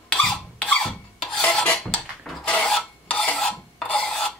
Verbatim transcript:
(no speech)